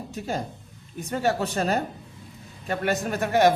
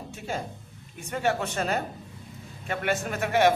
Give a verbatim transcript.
ठीक है। इसमें क्या क्वेश्चन है, कैपिटलाइजेशन मेथड का